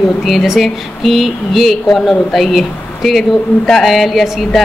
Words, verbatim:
होती हैं, जैसे कि ये कॉर्नर होता है ये, ठीक है, जो उल्टा एल या सीधा